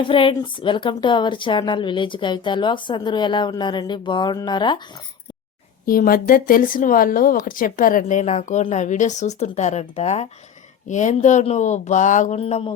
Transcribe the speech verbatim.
Friends, welcome to our channel village Kavitha vlogs. అందరూ ఎలా ఉన్నారండి? బాగున్నారా? ఈ మధ్య తెలిసిన వాళ్ళు ఒకటి చెప్పారండి నాకు, నా వీడియోస్ చూస్తుంటారంట. ఏందో నువ్వు బాగున్నాము